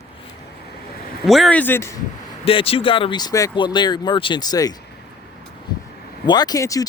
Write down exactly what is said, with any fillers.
Where is it that you got to respect what Larry Merchant say? Why can't you